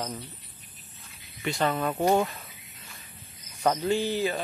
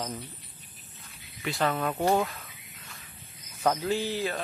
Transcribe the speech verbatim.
Dan pisang aku sadli